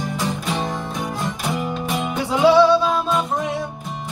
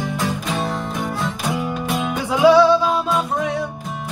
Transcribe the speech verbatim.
(no speech)